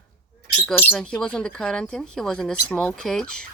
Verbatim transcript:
because when he was on the quarantine, he was in a small cage